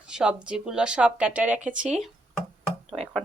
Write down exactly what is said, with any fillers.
সবজিগুলো সব কেটে রেখেছি। তো এখন